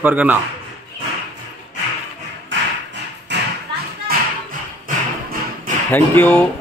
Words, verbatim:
Pargana thank you.